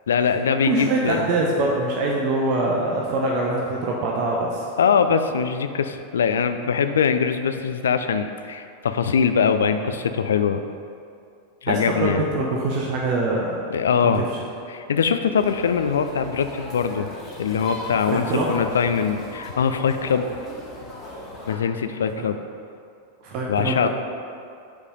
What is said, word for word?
لا لا، ده مش بيجيب. فاهم احداث برضه، مش عايز اللي هو اتفرج على ناس بتضرب بعضها بس. اه بس مش دي القصة، لا انا بحب انجلوريوس باستردز ده عشان تفاصيل بقى، وبعدين قصته حلوة، يا اسطى براد عجبني. بيت ما بيخشش حاجه ما اه تفشل. انت شفت طب الفيلم اللي هو بتاع براد بيت برضه، اللي هو بتاع فايت وانس كلاب. ابون تايم؟ اه فايت كلاب. ما زلت فايت كلاب، فايت كلاب. بعشقه.